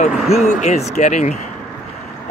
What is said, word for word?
Who is getting